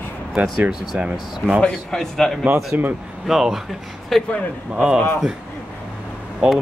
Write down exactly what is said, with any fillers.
That's seriously Samus. Mouth. Mouth. No. Take mine. Mouth.